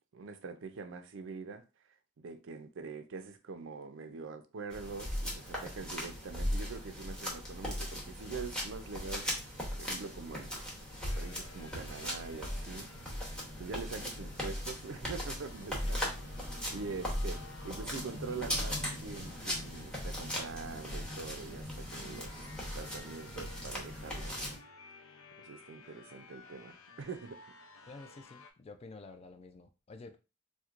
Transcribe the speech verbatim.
una estrategia más híbrida de que entre que haces como medio acuerdos y los atacas directamente. Yo creo que es más económico, porque si ya es más legal, por ejemplo, como países como Canadá y así, pues ya le sacas impuestos y este y pues sí controlan más quién está comprando y todo, y hasta que los tratamientos para dejarlo. Así está interesante el tema. Claro, sí, sí, yo opino la verdad lo mismo. Oye,